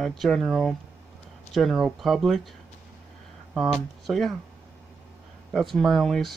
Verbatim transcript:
uh, general general public. Um, so yeah, that's my only